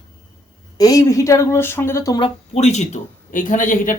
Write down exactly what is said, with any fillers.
এই হিটারগুলোর সঙ্গে তো তোমরা পরিচিত, এইখানে যে হিটার